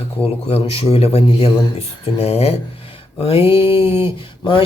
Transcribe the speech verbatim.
Kakaolu koyalım şöyle, vanilyalı üstüne. Ay maşallah.